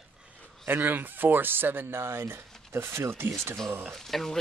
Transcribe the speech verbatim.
And room four seven nine, the filthiest of all. And